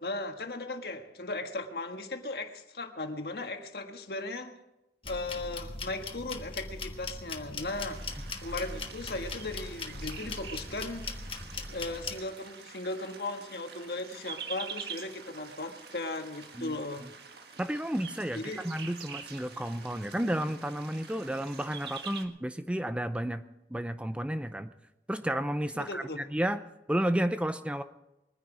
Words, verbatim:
Nah, kan ada kan kayak contoh ekstrak manggis kan tuh ekstrak kan, dimana ekstrak itu sebenarnya uh, naik turun efektivitasnya. Nah, kemarin itu saya tuh dari itu difokuskan uh, single single compounds yang tunggal itu siapa, terus sebenarnya kita manfaatkan gitu loh. Tapi emang bisa ya Jadi, kita ngambil cuma single compound ya kan, dalam tanaman itu, dalam bahan apapun basically ada banyak banyak komponennya kan. Terus cara memisahkannya dia, belum lagi nanti kalau senyawa